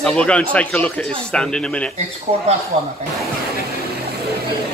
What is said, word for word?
And we'll go and take a look at his stand in a minute. It's quarter past one, I think.